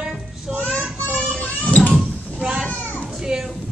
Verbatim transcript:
shoulder, shoulder, brush, brush, two,